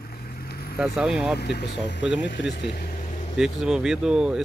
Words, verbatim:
Casal em óbito aí, pessoal. Coisa muito triste aí. Veículo desenvolvido